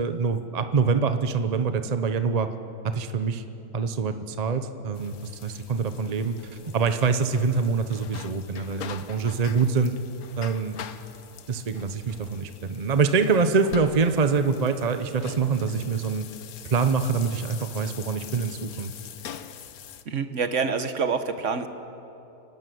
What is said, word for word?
Äh, no ab November hatte ich schon November, Dezember, Januar hatte ich für mich alles so weit bezahlt. Ähm, das heißt, ich konnte davon leben. Aber ich weiß, dass die Wintermonate sowieso generell in der Branche sehr gut sind. Ähm, deswegen lasse ich mich davon nicht blenden. Aber ich denke, das hilft mir auf jeden Fall sehr gut weiter. Ich werde das machen, dass ich mir so einen Plan mache, damit ich einfach weiß, woran ich bin in Zukunft. Mhm. Ja, gerne. Also ich glaube auch, der Plan